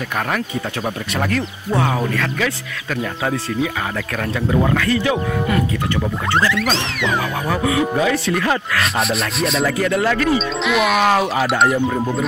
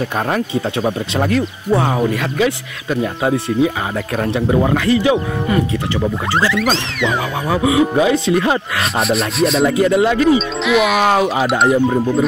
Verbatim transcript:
Sekarang kita coba periksa lagi. Wow, lihat guys, ternyata di sini ada keranjang berwarna hijau. Hmm, kita coba buka juga teman-teman. Wow, wow, wow, wow, guys, lihat, ada lagi, ada lagi, ada lagi nih. Wow, ada ayam rembo